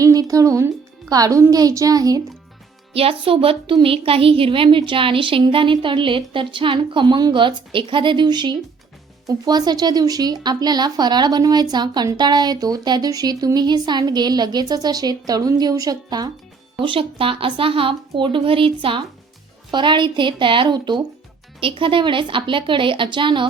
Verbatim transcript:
निथळून काढून घ्यायचे आहेत. याचसोबत तुम्ही काही हिरव्या मिरच्या आणि शेंगदाणे तळलेत तर छान खमंगच. एखाद्या दिवशी उपवासाच्या दिवशी आपल्याला फराळ बनवायचा कंटाळा येतो, त्या दिवशी तुम्ही हे सांडगे लगेचच असे तळून घेऊ शकता होऊ शकता असा हा पोटभरीचा फराळ इथे तयार होतो. एखाद्या वेळेस आपल्याकडे अचानक